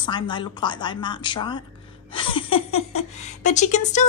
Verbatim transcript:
Same, they look like they match, right? But you can still